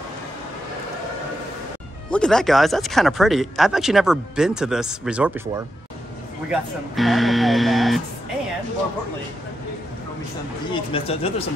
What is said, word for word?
Look at that, guys. That's kind of pretty. I've actually never been to this resort before. We got some carnival masks and, more importantly, some beads. Those are some